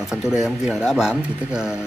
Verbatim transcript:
Phần tiêu đề em ghi là đã bám thì tức là